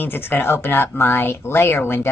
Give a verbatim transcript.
It's going to open up my layer window.